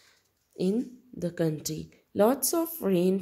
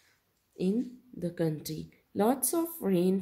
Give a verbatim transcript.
in the country. Lots of rain